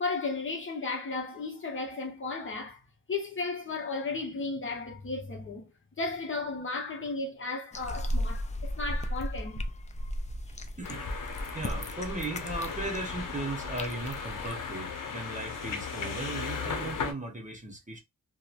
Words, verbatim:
For a generation that loves Easter eggs and callbacks, his films were already doing that decades ago, just without marketing it as a smart, smart content. Yeah, for me, uh, Priyadarshan films are, you know, comfort food when life feels overwhelming. I turn on motivation speech